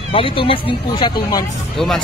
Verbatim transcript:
Bali two months din po siya, two months. two months.